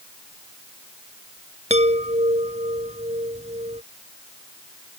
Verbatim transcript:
(no speech)